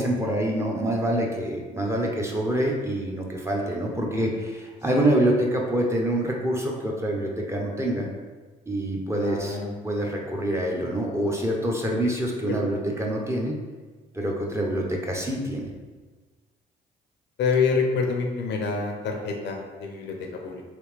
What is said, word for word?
por ahí, ¿no? Más vale que, más vale que sobre y no que falte, ¿no? Porque alguna biblioteca puede tener un recurso que otra biblioteca no tenga y puedes, puedes recurrir a ello, ¿no? O ciertos servicios que una biblioteca no tiene, pero que otra biblioteca sí tiene. Todavía recuerdo mi primera tarjeta de biblioteca pública.